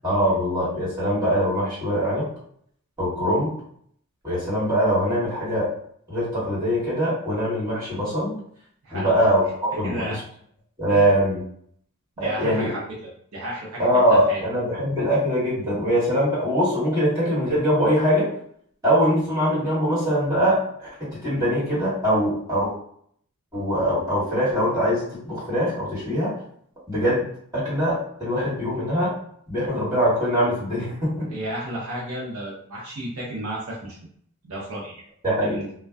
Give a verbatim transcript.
اه والله يا سلام بقى لو محشي ورق عنب او كرنب. ويا سلام بقى لو هنعمل حاجه غير تقليديه كده ونعمل محشي بصل وبقى انت وطماطم كده وقشطه. سلام. دي احلى حاجه يعني على فكره، دي احلى حاجه اكلتها في اه حياتي. انا بحب الاكل ده جدا ويا سلام بقى. وبص ممكن يتاكل من غير جنبه اي حاجه، او ان انت تقوم عامل جنبه مثلا بقى حتتين بانيه كده او او او او فراخ لو انت عايز تطبخ فراخ او تشويها. بجد اكله الواحد بيقوم منها بيحمد ربنا على كل نعمه في الدنيا. هي احلى حاجه المحشي يتاكل معاه فراخ مشويه، ده في رايي يعني. ده ده حقيقي. بالنسبه